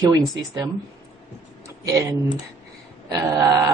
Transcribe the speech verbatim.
queuing system, and uh,